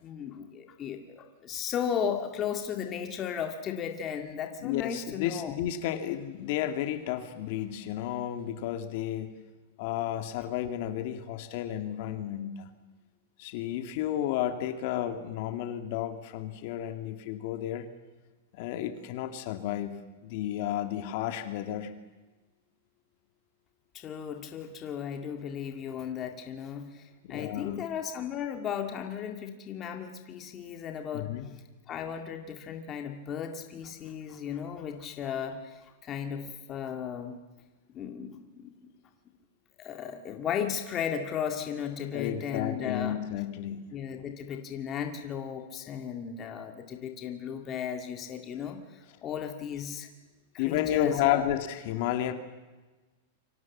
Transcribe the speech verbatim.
Mm, y- y- so close to the nature of Tibet, and that's so Yes, nice to this know. these kind they are very tough breeds, you know, because they uh, survive in a very hostile environment. See, if you uh, take a normal dog from here and if you go there, uh, it cannot survive the uh, the harsh weather. True, true, true. I do believe you on that, you know. I think Yeah. there are somewhere about one hundred fifty mammal species and about Mhm. five hundred different kind of bird species, you know, which uh, kind of uh, mm, widespread across, you know, Tibet and Exactly, uh, exactly. you know, the Tibetan antelopes and uh, the Tibetan blue bear, as you said, you know, all of these Even you creatures have are. this Himalaya.